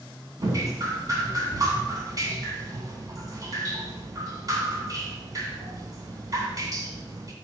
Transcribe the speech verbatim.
(no speech)